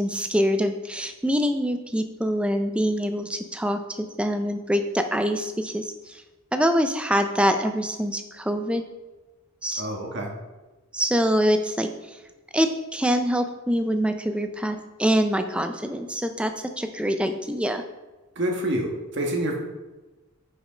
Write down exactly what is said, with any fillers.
and scared of meeting new people and being able to talk to them and break the ice because I've always had that ever since COVID. S- Oh, okay. So it's like it can help me with my career path and my confidence. So that's such a great idea. Good for you. Facing your